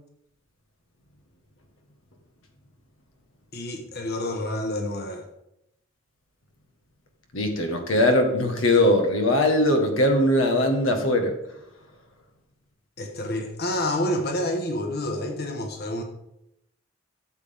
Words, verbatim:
Y el gordo Ronaldo de nueve. Listo, y nos quedaron, nos quedó Rivaldo, nos quedaron una banda afuera. Es terrible. Ah, bueno, pará ahí, boludo. Ahí tenemos algún...